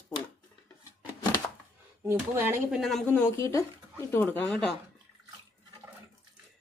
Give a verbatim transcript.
Spoon. ഇനി ഉപ്പ് വേണമെങ്കിൽ പിന്നെ നമുക്ക് നോക്കിയിട്ട് ഇട്ട് കൊടുക്കാം കേട്ടോ.